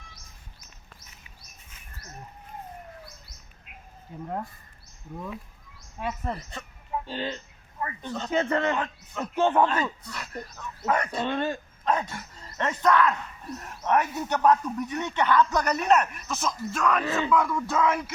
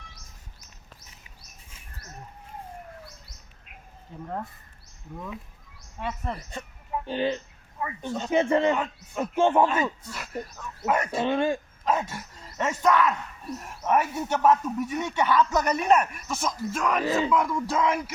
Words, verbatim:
camera roll action क्या चल रहा है क्या बाबू चल रहे ए सर एक दिन के बाद तू बिजली के हाथ लगा ली ना तो जान से मार दूं जान